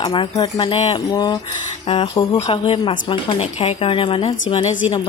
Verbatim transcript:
আমাৰ ঘৰত মানে মোৰ শহু শাহুৱে মাছ মাংস নাখায় কাৰণে মানে যিমানে যি নবনাওক